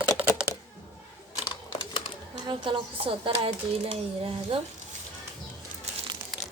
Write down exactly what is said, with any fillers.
waxaan kaloo kusoo daraa hadduu ilaahay yiraahdo